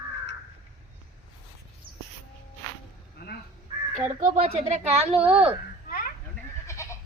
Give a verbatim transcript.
కడుక్కోపో చిత్ర కాళ్ళు